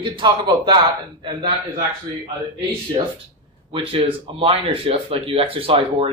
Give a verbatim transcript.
We could talk about that, and, and that is actually a, a shift, which is a minor shift, like you exercise more